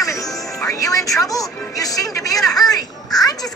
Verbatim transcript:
Are you in trouble? You seem to be in a hurry. I'm just